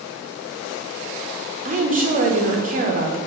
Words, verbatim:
I am sure I do not care about